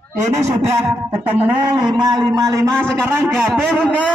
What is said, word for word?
Ini sudah ketemu lima lima lima, sekarang gabung ke